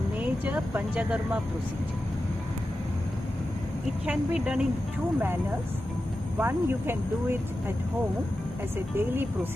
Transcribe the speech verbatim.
major Panchakarma procedure. It can be done in two manners. One, you can do it at home as a daily procedure.